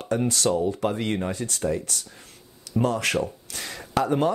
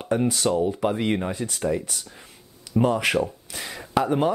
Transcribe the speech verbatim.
and sold by the United States Marshal. At the